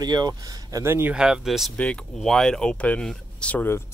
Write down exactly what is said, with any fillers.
video, and then you have this big wide open sort of